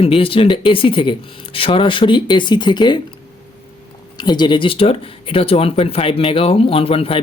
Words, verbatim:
BST ল্যান্ডে AC থেকে সরাসরি এসি থেকে এই যে রেজিস্টার, এটা হচ্ছে one point five mega ohm one point five